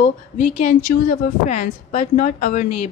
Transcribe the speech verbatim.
So we can choose our friends but not our neighbors.